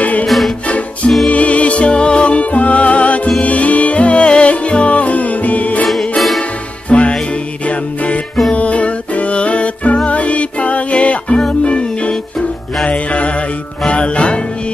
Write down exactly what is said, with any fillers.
思想看去的乡里，怀念的报道台北的暗暝，来来拍来。